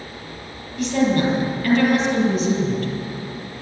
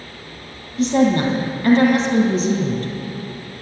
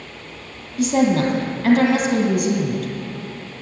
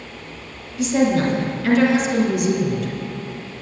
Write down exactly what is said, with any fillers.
He said nothing, and her husband resumed.